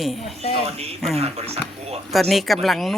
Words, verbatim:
ตอนนี้ประธานบริษัทตอนนี้กำลัง